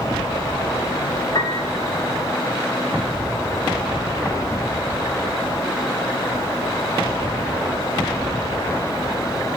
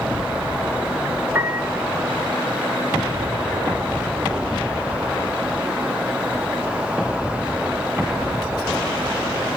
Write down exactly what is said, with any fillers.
(no speech)